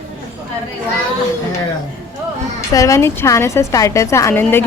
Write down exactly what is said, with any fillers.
सर्वांनी छान असं स्टार्टरचा आनंद